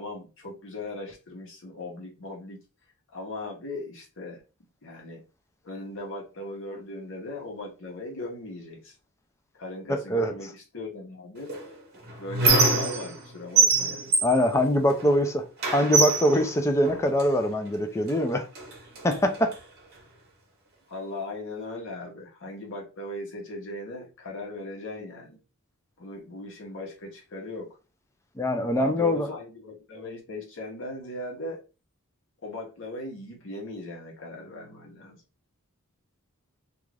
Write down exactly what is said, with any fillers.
Tamam, çok güzel araştırmışsın oblik moblik. Ama abi işte yani önünde baklava gördüğünde de o baklavayı gömmeyeceksin. Karın kası görmek Evet. istiyorsan abi böyle şeyler var, kusura bakma yani. Aynen hangi baklavayı se- hangi baklavayı seçeceğine karar vermen gerekiyor değil mi? Allah aynen öyle abi. Hangi baklavayı seçeceğine karar vereceksin yani. Bunu, bu işin başka çıkarı yok. Yani Daha önemli doğrusu olan hangi baklavayı seçeceğinden ziyade o baklavayı yiyip yemeyeceğine karar vermen lazım.